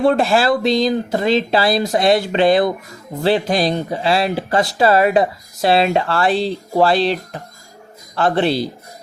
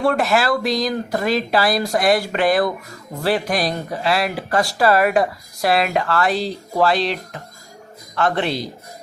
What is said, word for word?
would have been three times as brave, we think, and Custard and I quite agree.